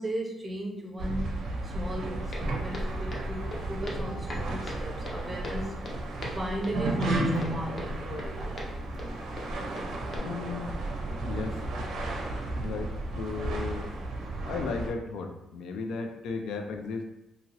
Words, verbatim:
says change one small reason when you fo- fo- focus on small steps, awareness finally finds a path toward clarity. Yes, like uh, I like that thought. Maybe that uh, gap exists